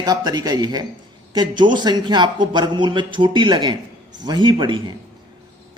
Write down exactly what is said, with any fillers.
का तरीका यह है कि जो संख्या आपको वर्गमूल में छोटी लगे वही बड़ी है।